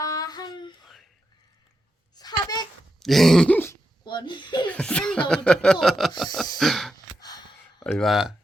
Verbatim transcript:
아, 한 사백 원이 너무 좋고 얼마?